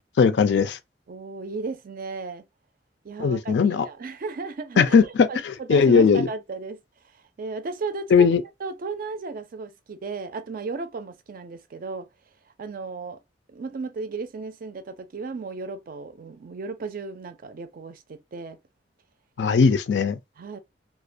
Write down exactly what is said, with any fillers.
そういう感じです。おお、いいですね。いや、分そうですね。なんで、あかってきた。わいや私もしたいやいやいや。かったです。えー私はどっちかというちなみに、と東南アジアがすごい好きで、あとまあヨーロッパも好きなんですけど、あのもともとイギリスに住んでた時はもうヨーロッパを、もうヨーロッパ中なんか旅行してて、あ、いいですね。はい。